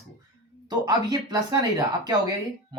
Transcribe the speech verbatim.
तो अब ये प्लस का नहीं रहा, अब क्या हो गया, ये